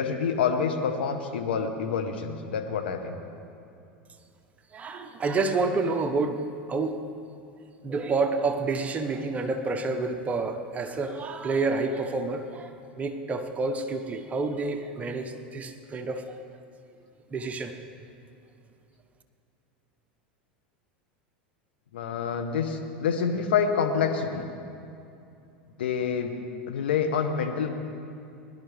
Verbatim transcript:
Curiosity always performs evol- evolutions. That's what I think. I just want to know about how the part of decision making under pressure will, uh, as a player, high performer, make tough calls quickly. How they manage this kind of decision. Uh, this they simplify complexity. They rely on mental